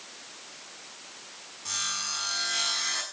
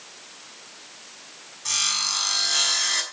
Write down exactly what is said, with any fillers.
(no speech)